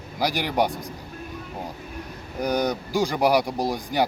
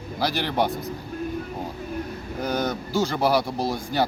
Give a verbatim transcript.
на Дерибасовській. От. Е, дуже багато було знято